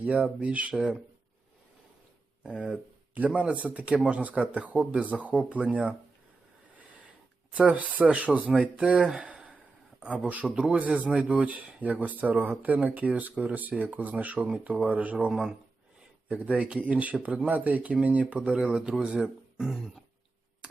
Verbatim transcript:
Я більше... Для мене це таке, можна сказати, хобі, захоплення. Це все, що знайти, або що друзі знайдуть, як ось ця рогатина Київської Русі, яку знайшов мій товариш Роман, як деякі інші предмети, які мені подарили друзі.